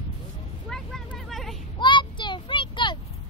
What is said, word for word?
Wait, wait, wait, wait, wait. One, two, three, go.